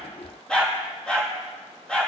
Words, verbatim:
(no speech)